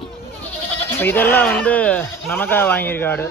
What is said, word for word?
இப்போ இதெல்லாம் வந்து நமக்காக வாங்கியிருக்க ஆடு.